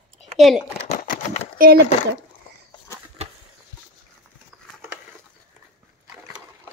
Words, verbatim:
ये ले ये ले पकड़।